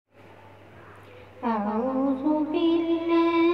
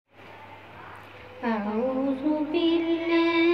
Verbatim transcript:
أعوذ بالله